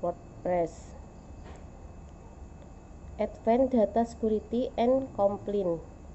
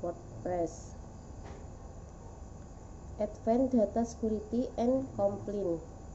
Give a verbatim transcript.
WordPress. Advanced Data Security and Compliance.